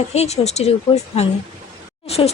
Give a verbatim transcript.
খেয়ে ষষ্ঠীর উপোস ভাঙে।